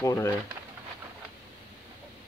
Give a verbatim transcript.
Buona.